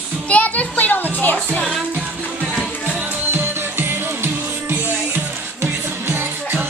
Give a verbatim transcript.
Dad, there's plate on the chair.